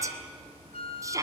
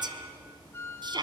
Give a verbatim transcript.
Shut